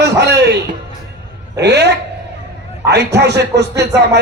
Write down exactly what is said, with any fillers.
झाले. एक ऐतिहासिक कुस्तीचा